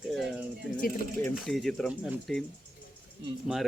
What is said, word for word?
M T ചിത്രം M T സ്മാരക